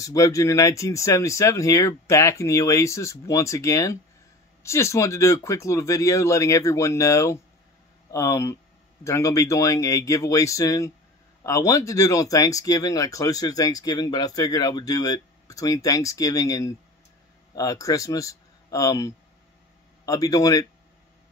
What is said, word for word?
Webb Junior nineteen seventy-seven here, back in the Oasis once again. Just wanted to do a quick little video letting everyone know um, that I'm going to be doing a giveaway soon. I wanted to do it on Thanksgiving, like closer to Thanksgiving, but I figured I would do it between Thanksgiving and uh, Christmas. Um, I'll be doing it